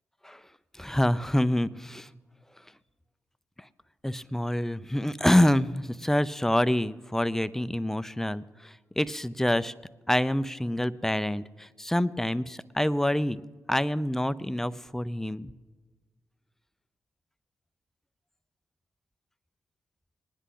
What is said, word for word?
A small sir, sorry for getting emotional. It's just I am single parent. Sometimes I worry I am not enough for him.